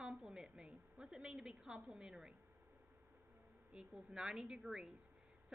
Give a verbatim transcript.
complement mean? What does it mean to be complementary? Equals ninety degrees.